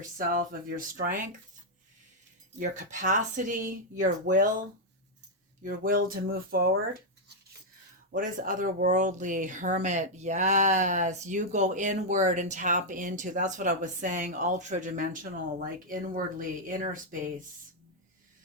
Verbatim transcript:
yourself of your strength, your capacity, your will, your will to move forward. What is otherworldly? Hermit. Yes, you go inward and tap into, that's what I was saying, ultra dimensional, like inwardly, inner space.